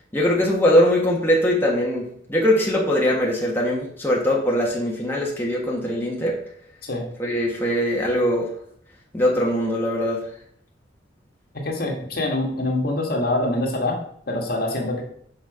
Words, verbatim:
Yo creo que es un jugador muy completo y también, yo creo que sí lo podría merecer también, sobre todo por las semifinales que dio contra el Inter. Sí. Fue, fue algo de otro mundo, la verdad. Es que sí, sí, en un, en un punto se hablaba también de Salah, pero Salah siento que